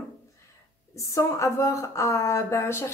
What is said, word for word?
sans avoir à ben, chercher